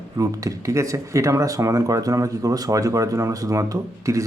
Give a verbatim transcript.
Root three. ঠিক আছে, এটা আমরা সমাধান করার জন্য আমরা কী করবো, সহজে করার জন্য আমরা শুধুমাত্র তিরিশ